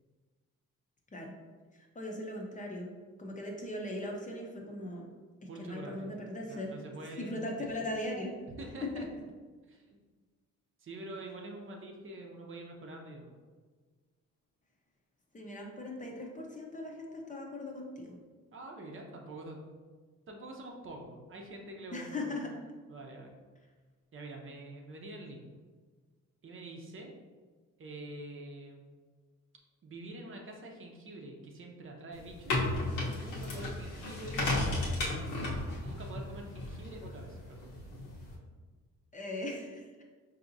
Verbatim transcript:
claro. O yo soy lo contrario. Como que de hecho yo leí la opción y fue como, es que no Mucho hay por rato. dónde No, no se perderse. puede. Disfrutar chocolate a diario. Sí, pero igual es un matiz que uno puede ir mejorando y demás. Sí, mira, un cuarenta y tres por ciento de la gente está de acuerdo contigo. Ah, mira, tampoco, tampoco somos pocos. Hay gente que le gusta. Vale, vale. Ya mira, me, me metí en el link y me dice eh, vivir en una casa de jengibre que siempre atrae bichos o comer jengibre nunca poder comer jengibre otra vez. Eh,